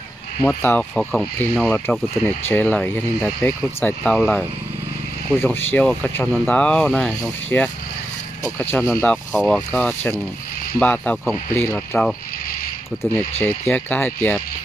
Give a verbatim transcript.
mua tàu khó khổng pin nó là cho cô tên này chế lời cho nên đại bé cô xài tàu lời cô dùng xíu có cho nó đau này dùng xíu có cho nó đau khó có chừng ba tàu khổng pin là trâu cô tên này chế tiếc cái tiệt